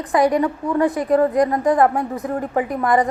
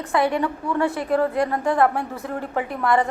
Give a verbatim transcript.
एक साइडेनं पूर्ण शेकेवर जेरनंतर आपण दुसरी उडी पलटी मारायचं.